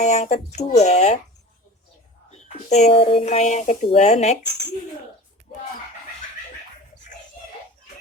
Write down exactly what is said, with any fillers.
yang kedua, teorema yang kedua, next.